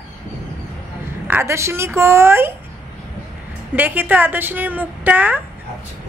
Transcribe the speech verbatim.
आदर्शिनी कई देखी तो आदर्शिनीर मुखटा